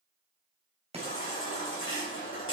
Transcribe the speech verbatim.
(no speech)